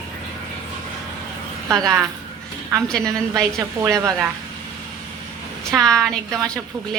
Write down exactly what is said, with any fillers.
बघा आमच्या ननंदबाईच्या पोळ्या बघा छान एकदम अशा फुगल्या.